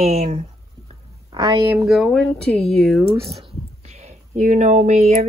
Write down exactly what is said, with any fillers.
And I am going to use, you know me, every